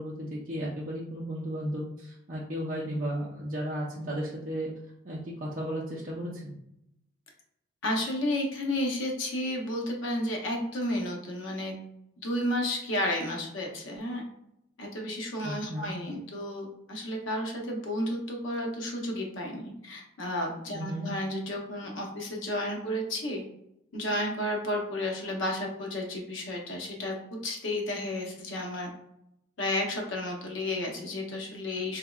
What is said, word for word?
পরবর্তীতে কি একেবারেই কোনো বন্ধু-বান্ধব আ কেউ হয়নি বা যারা আছে তাদের সাথে আ কি কথা বলার চেষ্টা করেছেন? আসলে এখানে এসেছি বলতে পারেন যে একদমই নতুন। মানে দুই মাস কি আড়াই মাস হয়েছে, হ্যাঁ? এত বেশি সময় আচ্ছা, হয়নি। তো আসলে কারো সাথে বন্ধুত্ব করার তো সুযোগই পাইনি। আ হু, যেমন হু, ধরেন যে যখন অফিসে জয়েন করেছি, জয়েন করার পরপরই আসলে বাসা খোঁজার যে বিষয়টা সেটা খুঁজতেই দেখা গেছে যে আমার প্রায় এক সপ্তাহের মতো লেগে গেছে। যেহেতু আসলে এই